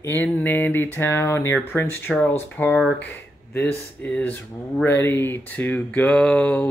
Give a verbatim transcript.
in Nandytown near Prince Charles Park. This is ready to go.